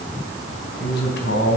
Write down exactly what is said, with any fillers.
He was a tall